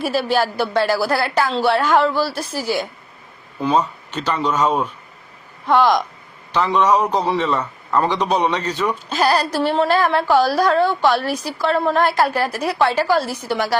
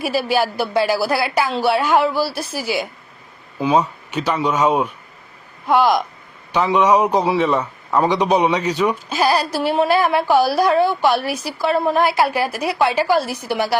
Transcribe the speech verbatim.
কিতে বিয়াদব বেড়া কোথাকার টাঙ্গুয়ার হাওর বলতেছি যে। ওমা কি টাঙ্গুয়ার হাওর? হ্যাঁ টাঙ্গুয়ার হাওর কখন গেলা? আমাকে তো বলো না কিছু। হ্যাঁ তুমি মনে হয় আমার কল ধরো, কল রিসিভ করো মনে হয়। কালকে রাতে থেকে কয়টা কল দিছি তোমাকে?